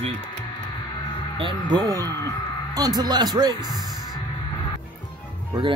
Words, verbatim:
And boom, on to the last race.